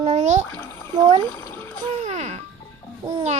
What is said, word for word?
ตรงนี้หมุนห้านี่ไง